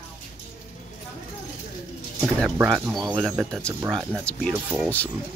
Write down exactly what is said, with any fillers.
Look at that Broughton wallet. I bet that's a Broughton. That's beautiful. Some